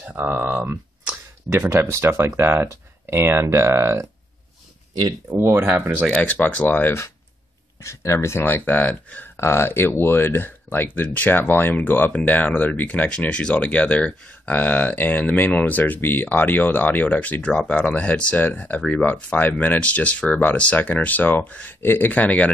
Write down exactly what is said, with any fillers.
um, different type of stuff like that. And uh, it what would happen is like Xbox Live and everything like that. Uh, it would like the chat volume would go up and down, or there'd be connection issues altogether. Uh, and the main one was there'd be audio. The audio would actually drop out on the headset every about five minutes, just for about a second or so. It, it kind of got